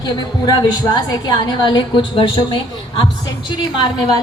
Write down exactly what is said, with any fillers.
कि हमें पूरा विश्वास है कि आने वाले कुछ वर्षों में आप सेंचुरी मारने वाले